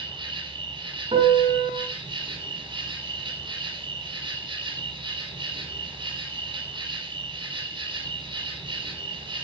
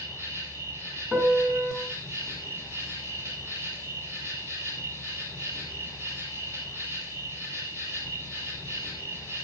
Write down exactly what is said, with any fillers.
(no speech)